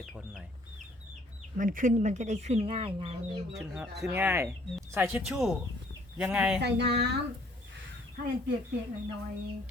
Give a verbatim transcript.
ทนหน่อยมันขึ้นมันจะได้ขึ้นง่ายไงขึ้นขึ้นง่ายใส่เช็ดชู่ยังไงใส่น้ำให้มันเปียกๆหน่อย